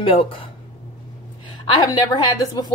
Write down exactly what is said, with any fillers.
milk. I have never had this before.